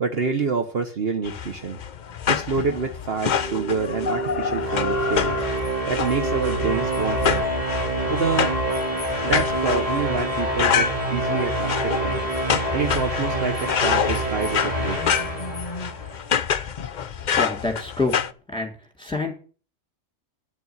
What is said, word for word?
but rarely offers real nutrition. It's loaded with fat, sugar, and artificial fla- flavors that makes our brains want more. So the that's probably why people get easily attracted by it. And it's almost like a trap disguised as a treat. Yeah, that's true. And science